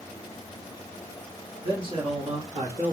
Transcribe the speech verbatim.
Then said Alma, I felt